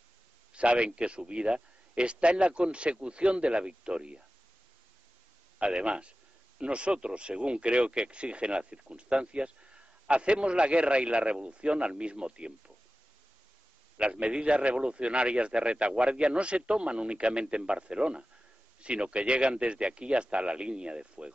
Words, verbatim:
Saben que su vida está en la consecución de la victoria. Además, nosotros, según creo que exigen las circunstancias, hacemos la guerra y la revolución al mismo tiempo. Las medidas revolucionarias de retaguardia no se toman únicamente en Barcelona, sino que llegan desde aquí hasta la línea de fuego.